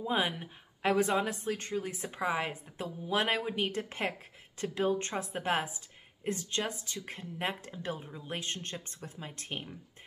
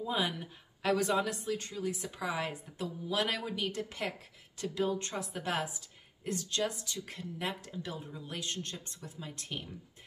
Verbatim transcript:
One, I was honestly truly surprised that the one I would need to pick to build trust the best is just to connect and build relationships with my team.